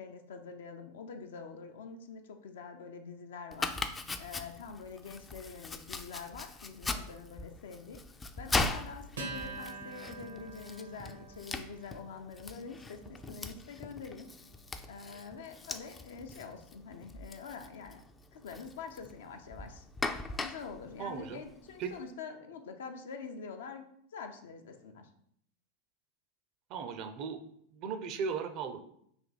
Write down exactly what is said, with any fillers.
playlist hazırlayalım. O da güzel olur. Onun için de çok güzel böyle diziler var. Ee, tam böyle gençlere yönelik diziler var. Çocukların böyle sevdiği. Ben onlardan size tavsiye edebileceğim güzel, içeriği güzel olanların böyle listesini liste göndereyim. Ee, ve böyle şey olsun hani e, yani kızlarımız başlasın yavaş yavaş. Güzel olur. Yani e, çünkü Peki. sonuçta mutlaka bir şeyler izliyorlar. Güzel bir şeyler izlesinler. Tamam hocam, bu bunu bir şey olarak aldım.